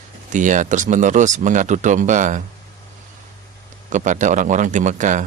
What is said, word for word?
dia terus-menerus mengadu domba kepada orang-orang di Mekah.